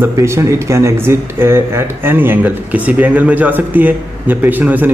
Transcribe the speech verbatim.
the patient it can exit at any angle, किसी भी angle में जा सकती है, या पेशेंट में से